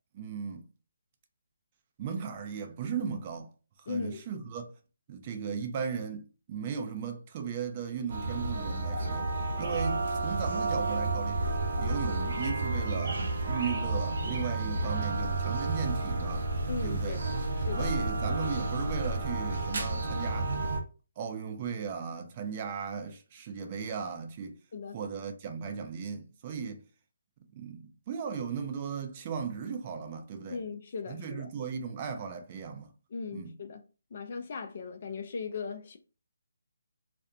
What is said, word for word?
嗯，门槛儿也不是那么高，很嗯，适合这个一般人没有什么特别的运动天赋的人来学。因为从咱们的角度来考虑，游泳一是为了娱乐，另外一个方面就是强身健体嘛，对不嗯，对？对，是的，所以咱们也不是为了去什么参加奥运会啊，参加世世界杯啊，去是的，获得奖牌奖金，所以嗯，不要有那么多的期望值就好了嘛，对不对？嗯，是的，纯粹是是的，作为一种爱好来培养嘛。嗯，嗯。是的，马上夏天了，感觉是一个